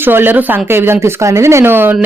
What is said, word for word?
shoulder సంఖ ఏ విధంగా తీసుకోవాలనేది నేను